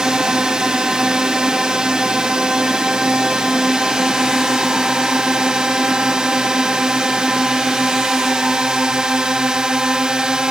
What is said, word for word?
(no speech)